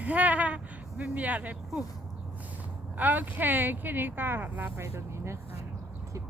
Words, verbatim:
ไม่มีอะไรพูดโอเคแค่นี้ก็ลาไปตรงนี้นะคะคลิป